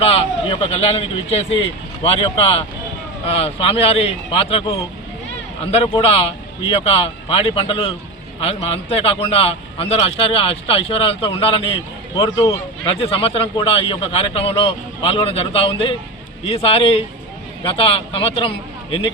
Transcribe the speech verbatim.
ఈ యొక్క కళ్యాణానికి విచ్చేసి వారి యొక్క స్వామివారి పాత్రకు అందరూ కూడా ఈ యొక్క పాడి పంటలు అంతేకాకుండా అందరూ అష్ట అష్ట ఐశ్వర్యాలతో ఉండాలని కోరుతూ ప్రతి సంవత్సరం కూడా ఈ యొక్క కార్యక్రమంలో పాల్గొనడం జరుగుతూ ఉంది. ఈసారి గత సంవత్సరం ఎన్నిక